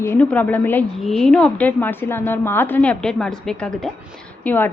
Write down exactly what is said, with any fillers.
ಏನೂ ಪ್ರಾಬ್ಲಮ್ ಇಲ್ಲ, ಏನೂ ಅಪ್ಡೇಟ್ ಮಾಡಿಸಿಲ್ಲ ಅನ್ನೋರು ಮಾತ್ರನೇ ಅಪ್ಡೇಟ್ ಮಾಡಿಸ್ಬೇಕಾಗುತ್ತೆ. ನೀವು